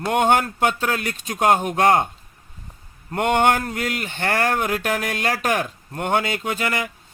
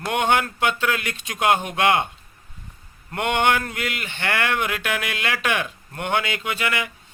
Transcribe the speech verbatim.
मोहन पत्र लिख चुका होगा। Mohan will have written a letter. Mohan एक वचन है,